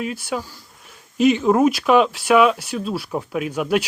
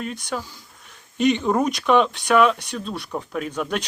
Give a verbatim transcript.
І ручка, вся сідушка вперед-зад.